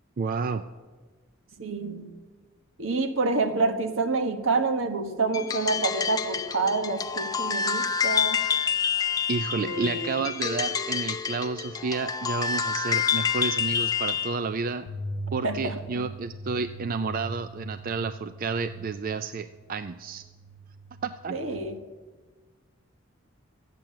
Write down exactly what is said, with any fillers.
Wow. Sí. Y por ejemplo, artistas mexicanos, me gusta mucho Natalia Lafourcade, la escucho y me gusta. Híjole, le acabas de dar en el clavo, Sofía. Ya vamos a ser mejores amigos para toda la vida, porque yo estoy enamorado de Natalia Lafourcade desde hace años. Sí.